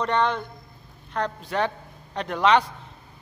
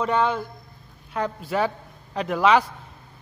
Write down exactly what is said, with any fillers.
Have that at the last